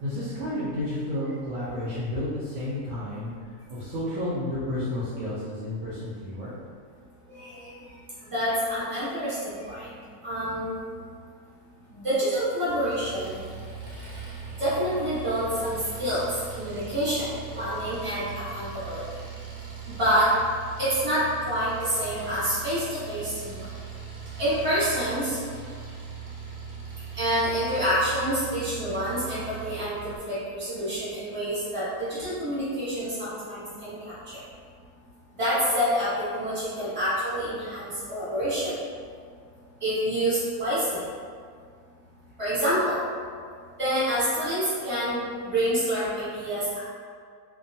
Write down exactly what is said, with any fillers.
Does this kind of digital collaboration build the same kind of social and interpersonal skills as in-person teamwork? That's an interesting point. Um, digital collaboration definitely builds some skills, communication, planning, and accountability. But it's not quite the same as face-to-face teamwork. In persons and interactions teach nuance, empathy, and conflict resolution in ways that digital communication sometimes can capture. That said, uh, technology can actually enhance collaboration if used wisely. For example, then uh, students can brainstorm ideas